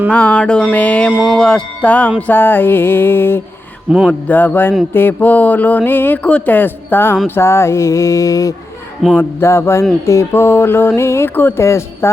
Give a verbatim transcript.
నాడు మేము వస్తాం సాయి, ముద్దబంతి పూలు నీకు తెస్తాం సాయి, ముద్దబంతి పూలు నీకు తెస్తాం.